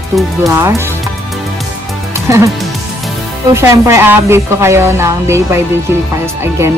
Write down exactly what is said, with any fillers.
to blush. So, syempre, i-update ko kayo ng day by day files again